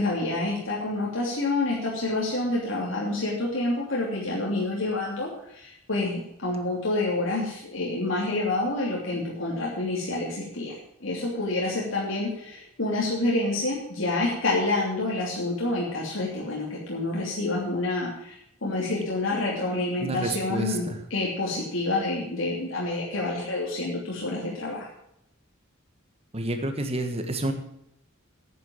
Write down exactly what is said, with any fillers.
había esta connotación, esta observación de trabajar un cierto tiempo, pero que ya lo han ido llevando pues, a un monto de horas eh, más elevado de lo que en tu contrato inicial existía. Eso pudiera ser también una sugerencia, ya escalando el asunto en caso de que, bueno, que tú no recibas una, como decirte, una retroalimentación eh, positiva de, de, a medida que vayas reduciendo tus horas de trabajo. Oye, creo que sí, es, es un